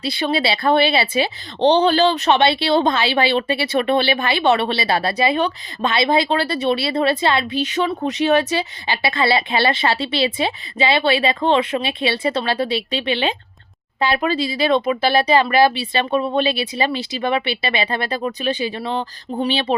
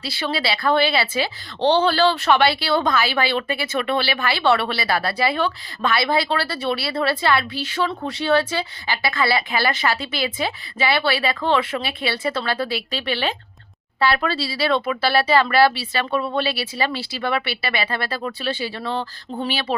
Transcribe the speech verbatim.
তির সঙ্গে দেখা হয়ে গেছে। ও হলো সবাইকে, ও ভাই ভাই, ওর থেকে ছোট হলে ভাই, বড় হলে দাদা, যাই হোক ভাই ভাই করে তো জড়িয়ে ধরেছে আর ভীষণ খুশি হয়েছে, একটা খেলা খেলার সাথী পেয়েছে। যাই হোক ওই দেখো ওর সঙ্গে খেলছে, তোমরা তো দেখতেই পেলে। তারপরে দিদিদের ওপরতলাতে আমরা বিশ্রাম করবো বলে গেছিলাম। মিষ্টির বাবার পেটটা ব্যথা ব্যথা করছিল, সেই জন্য ঘুমিয়ে পড়